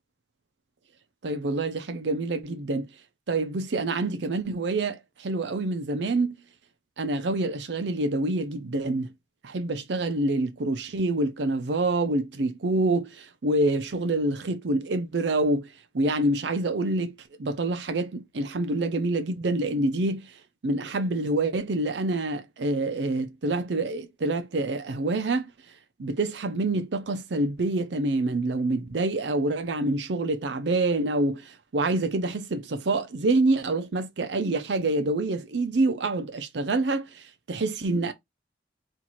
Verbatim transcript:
طيب والله دي حاجة جميلة جدًا. طيب بُصّي، أنا عندي كمان هواية حلوة أوي من زمان، أنا غاوية الأشغال اليدوية جدًا، أحب أشتغل الكروشيه والكنفا والتريكو وشغل الخيط والإبرة و ويعني مش عايزة أقول لِك باطلّع حاجات الحمد لله جميلة جدًا، لإن دي من أحب الهوايات اللي أنا آآ، آآ، طلعت طلعت أهواها، بتسحب منّي الطاقة السلبية تمامًا، لو متضايقة وراجعة من شغل تعبانة و وعايزة كده أحس بصفاء ذهني، أروح ماسكة أي حاجة يدوية في إيدي وأقعد أشتغلها، تحسّي إن